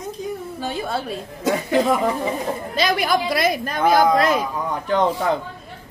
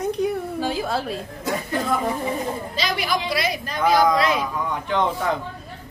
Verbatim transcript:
Thank you. No, you ugly. Now we upgrade. Now we upgrade. Ah, ah, Joe,